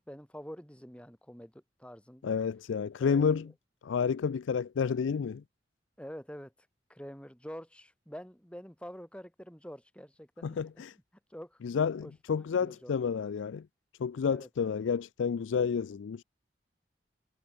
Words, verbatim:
benim favori dizim yani komedi tarzında. Evet ya. Kramer harika bir karakter değil mi? Evet, evet. Kramer, George. Ben benim favori karakterim George gerçekten. Çok Güzel, çok hoşuma güzel gidiyor George. tiplemeler yani. Çok güzel Evet, tiplemeler. evet. Gerçekten güzel yazılmış.